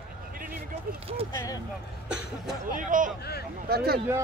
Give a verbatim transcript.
We didn't even go for the touch. Illegal. Back to